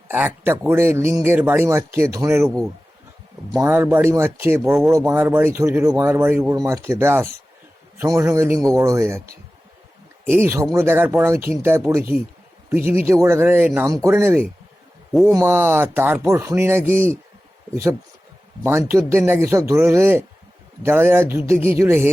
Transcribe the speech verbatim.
একটা করে লিঙ্গের বাড়ি মারছে ধনের ওপর, বাঁড়ার বাড়ি মারছে, বড় বড় বাঁড়ার বাড়ি ছোটো ছোটো বাঁড়ার বাড়ির উপর মারছে, ব্যাস সঙ্গে সঙ্গে লিঙ্গ বড় হয়ে যাচ্ছে। এই স্বপ্ন দেখার পর আমি চিন্তায় পড়েছি, পৃথিবীতে ওরা তারা নাম করে নেবে। ও মা, তারপর শুনি নাকি এসব বাঞ্চোরদের নাকি সব ধরে ধরে যারা যারা যুদ্ধে গিয়েছিল হে